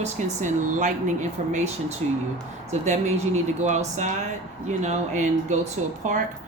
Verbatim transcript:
can send lightning information to you. So if that means you need to go outside, you know, and go to a park,